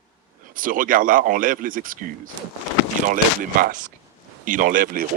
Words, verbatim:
Ce regard-là enlève les excuses, il enlève les masques, il enlève les rôles.